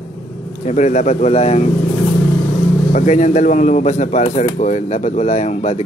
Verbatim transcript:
Siyempre dapat wala yung, pag ganyan dalawang lumabas na pulsar coil, dapat wala yung body